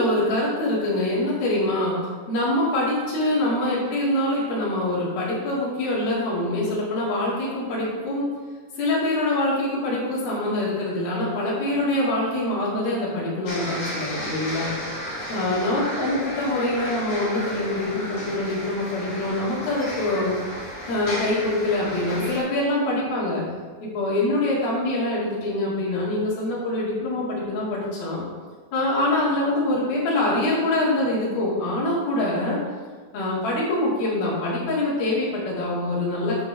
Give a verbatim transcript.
ஒரு கருத்து இருக்குங்க. என்ன தெரியுமா? நம்ம படிச்சு நம்ம எப்படி இருந்தாலும் இப்ப நம்ம ஒரு படிப்பு முக்கியம் இல்ல தான். உண்மைய சொல்லப்போனா வாழ்க்கைக்கும் படிப்புக்கும் சில பேரோட வாழ்க்கைக்கும் படிப்புக்கும் சம்மந்தம் இருக்கிறதில்ல. ஆனா பல பேருடைய வாழ்க்கை மாறுனதே அந்த படிப்புனால தான் சொல்லலாம். இல்லைங்களா? ஆ நான் தனிப்பட்ட முறையில நம்ம வந்து படிக்கிறோம், டிப்ளமோ படிக்கிறோம். நமக்கு அதுக்கு அ கை குடுக்கல அப்படின்னா, சில பேர்லாம் படிப்பாங்க. இப்போ என்னுடைய தம்பியெல்லாம் எடுத்துட்டீங்க அப்படின்னா, நீங்க சொன்னக்கூடிய டிப்ளமோ படிப்பு தான் படிச்சான். ஆ ஆனா அதுல வந்து ஒரு பேப்பர்ல அரியர் கூட இருந்தது இதுக்கும். ஆனா கூட அ படிப்பு முக்கியம் தான். படிப்பறிவு தேவைப்பட்டது. அவங்க ஒரு நல்ல